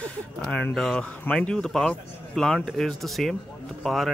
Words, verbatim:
And uh, mind you, the power plant is the same. The power